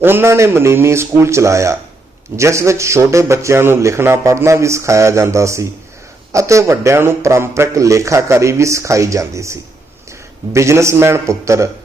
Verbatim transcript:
ਉਹਨਾਂ ਨੇ ਮਨੀਮੀ ਸਕੂਲ ਚਲਾਇਆ, ਜਿਸ ਵਿੱਚ ਛੋਟੇ ਬੱਚਿਆਂ ਨੂੰ ਲਿਖਣਾ ਪੜ੍ਹਨਾ ਵੀ ਸਿਖਾਇਆ ਜਾਂਦਾ ਸੀ ਅਤੇ ਵੱਡਿਆਂ ਨੂੰ ਪਰੰਪਰਿਕ ਲੇਖਾਕਾਰੀ ਵੀ ਸਿਖਾਈ ਜਾਂਦੀ ਸੀ। ਬਿਜ਼ਨਸਮੈਨ ਪੁੱਤਰ